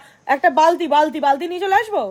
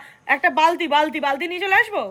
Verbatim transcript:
একটা বালতি বালতি বালতি নিয়ে চলে আসবো।